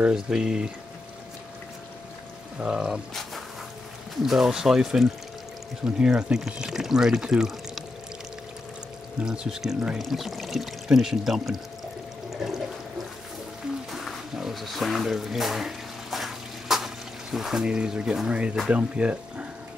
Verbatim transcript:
There's the uh, bell siphon. This one here I think is just getting ready to, no, it's just getting ready, it's getting, finishing dumping. That was the sand over here. See if any of these are getting ready to dump yet.